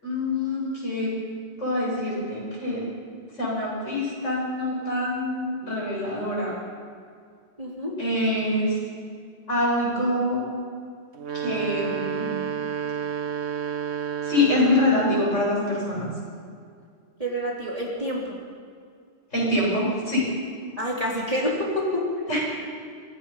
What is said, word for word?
Mm, ¿qué puedo decirte que sea una pista no tan reveladora? Ujú. Es algo que mm, sí es muy relativo para las personas. Es relativo. El tiempo. El tiempo, sí. Ay, casi que no.